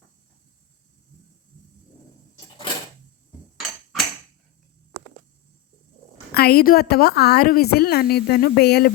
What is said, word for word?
ಐದು ಅಥವಾ ಆರು ವಿಸಿಲ್ ನಾನು ಇದನ್ನು ಬೇಯಲು